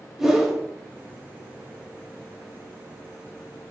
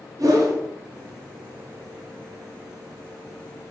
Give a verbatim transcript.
(no speech)